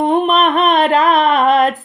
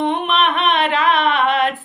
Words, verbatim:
महाराज